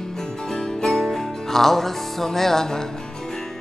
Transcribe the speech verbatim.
Ahora son el amar